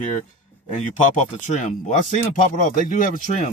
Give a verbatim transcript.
here and you pop off the trim. Well, I've seen them pop it off. They do have a trim.